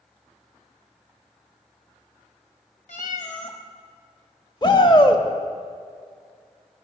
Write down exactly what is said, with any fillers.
(no speech)